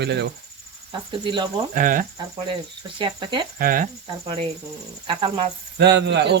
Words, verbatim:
বলে দেব পাঁচ কেজি লবণ, হ্যাঁ, তারপরে সর্ষে এক প্যাকেট, হ্যাঁ, তারপরে কাঁঠাল মাছ, ও